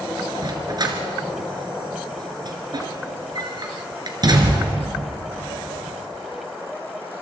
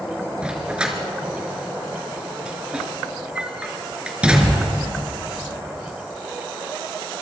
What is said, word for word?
(no speech)